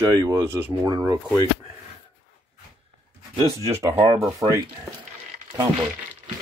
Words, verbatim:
show you was this morning real quick. This is just a Harbor Freight tumbler.